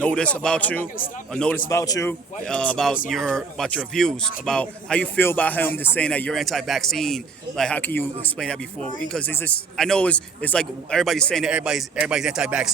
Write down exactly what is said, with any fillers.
know this about you, or know this about you, uh, about your about your views, about how you feel about him just saying that you're anti-vaccine. Like, how can you explain that before? Because it's just, I know it's it's like everybody's saying that everybody's everybody's anti-vaccine.